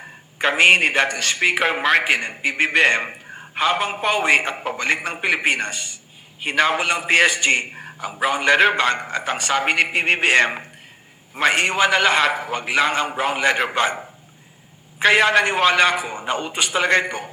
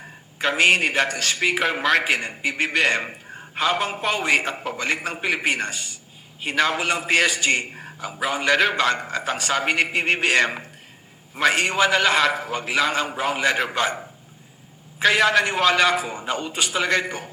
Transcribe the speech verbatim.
Kami ni dating Speaker Martin and P B B M habang pauwi at pabalik ng Pilipinas, hinabol ng P S G ang brown leather bag at ang sabi ni P B B M, maiwan na lahat, wag lang ang brown leather bag. Kaya naniwala ko na utos talaga ito.